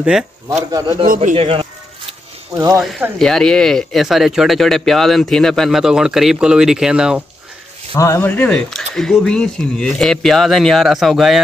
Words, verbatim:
यार ये ये सारे छोटे छोटे प्याज थींदे पैन मैं तो हुण करीब कोलो भी दिखेंदा हूं। हां एमल दे ए गोभी सी नहीं है ए प्याज है यार असा उगाया